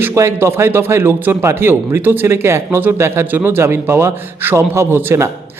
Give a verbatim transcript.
কয়েক দফায় দফায় লোকজন পাঠিয়েও মৃত ছেলেকে এক নজর দেখার জন্য জামিন পাওয়া সম্ভব হচ্ছে না।